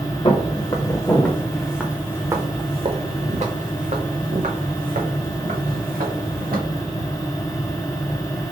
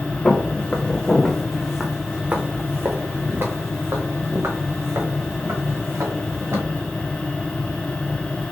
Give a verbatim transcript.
(no speech)